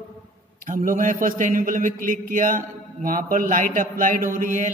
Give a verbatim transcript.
हम लोगों ने फर्स्ट एनिमल में क्लिक किया, वहाँ पर लाइट अप्लाइड हो रही है,